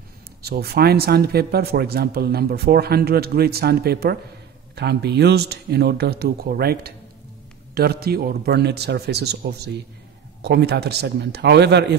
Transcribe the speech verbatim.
So fine sandpaper, for example, number four hundred grit sandpaper, can be used in order to correct dirty or burned surfaces of the commutator segment. However, if